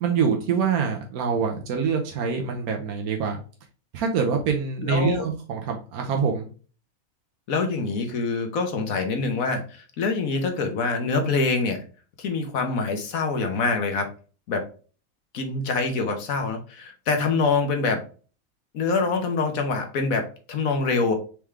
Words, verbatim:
มันอยู่ที่ว่าเราอะจะเลือกใช้มันแบบไหนดีกว่า ถ้าเกิดว่าเป็นในแล้วเรื่องของทำ อาครับผม แล้วอย่างงี้คือก็สงสัยนิดหนึ่งว่า แล้วอย่างงี้ถ้าเกิดว่าเนื้อเพลงเนี่ยที่มีความหมายเศร้าอย่างมากเลยครับ แบบกินใจเกี่ยวกับเศร้าเนาะ แต่ทำนองเป็นแบบ เนื้อร้องทำนองจังหวะเป็นแบบทำนองเร็ว